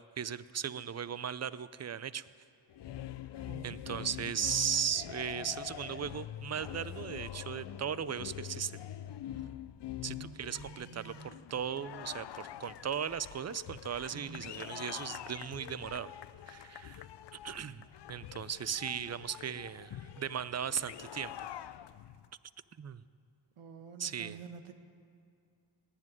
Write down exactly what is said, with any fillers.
que es el segundo juego más largo que han hecho. Entonces es el segundo juego más largo, de hecho, de todos los juegos que existen. Si tú quieres completarlo por todo, o sea, por, con todas las cosas, con todas las civilizaciones, y eso es de muy demorado. Entonces sí, digamos que demanda bastante tiempo. Oh, no, sí. No te...